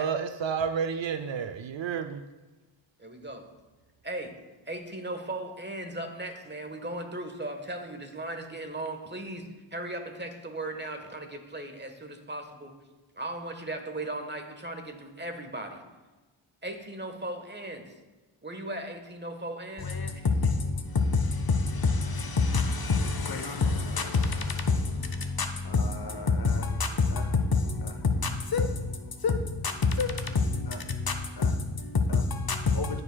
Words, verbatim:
It's already in there. You hear me? Here we go. Hey, eighteen oh four ends up next, man. We're going through, so I'm telling you, this line is getting long. Please hurry up and text the word now if you're trying to get played as soon as possible. I don't want you to have to wait all night. We're trying to get through everybody. eighteen oh four ends. Where you at, eighteen oh four ends?